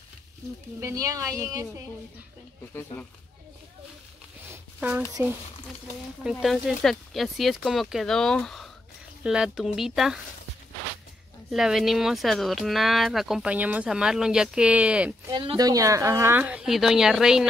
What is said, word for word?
Venían ahí en ese. Ah, sí. Entonces así es como quedó la tumbita. La venimos a adornar, acompañamos a Marlon ya que doña, ajá, y doña Reina